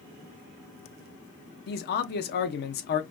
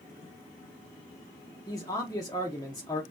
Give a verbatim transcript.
These obvious arguments are